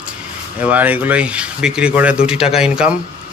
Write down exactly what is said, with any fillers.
এবার এগুলোই বিক্রি করে দুটি টাকা ইনকাম।